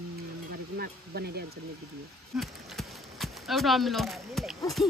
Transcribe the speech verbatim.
गरेको मा बनाइदिन्छ नि भिडियो एउटा अमिलो